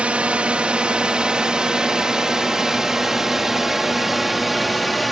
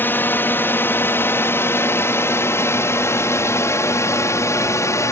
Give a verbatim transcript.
(no speech)